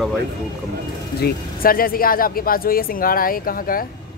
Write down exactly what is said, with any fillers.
भाई fruit company जी। Sir जैसे कि आज आपके पास जो ये सिंघाड़ा है ये कहाँ का है?